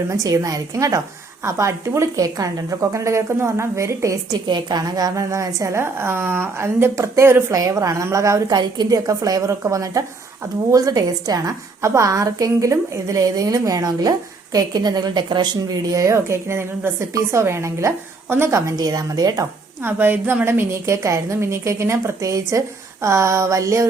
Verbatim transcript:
ചെയ്യുന്നതായിരിക്കും കേട്ടോ. അപ്പൊ അടിപൊളി കേക്കാണ്. ടെൻഡർ കോക്കനട്ട് കേക്ക് എന്ന് പറഞ്ഞാൽ വെരി ടേസ്റ്റി കേക്കാണ്. കാരണം എന്താണെന്ന് വെച്ചാൽ അതിന്റെ പ്രത്യേക ഒരു ഫ്ലേവറാണ്. നമ്മളൊക്കെ ആ ഒരു കരിക്കിന്റെ ഒക്കെ ഫ്ലേവറൊക്കെ വന്നിട്ട് അതുപോലത്തെ ടേസ്റ്റാണ്. അപ്പൊ ആർക്കെങ്കിലും ഇതിൽ ഏതെങ്കിലും വേണമെങ്കിൽ കേക്കിന്റെ എന്തെങ്കിലും ഡെക്കറേഷൻ വീഡിയോയോ കേക്കിന്റെ എന്തെങ്കിലും റെസിപ്പീസോ വേണമെങ്കിൽ ഒന്ന് കമന്റ് ചെയ്താൽ മതി കേട്ടോ. അപ്പൊ ഇത് നമ്മുടെ മിനി കേക്ക് ആയിരുന്നു. മിനി കേക്കിന് പ്രത്യേകിച്ച് വലിയ